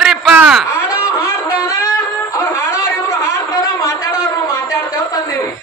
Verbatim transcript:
ಹಾಡ ಹಾಡ್ತಾರ ಅವ್ರು ಹಾಡೋರು ಇಬ್ರು ಹಾಡ್ತಾರ ಮಾತಾಡೋರು ಮಾತಾಡ್ತೇವ್ ತಂದಿವಿ.